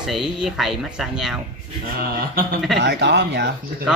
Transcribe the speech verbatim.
sĩ với thầy massage nhau. À, có không vậy? Có.